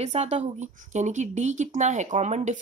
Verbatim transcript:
ज्यादा होगी, यानी कि डी कितना है, कॉमन डिफरेंस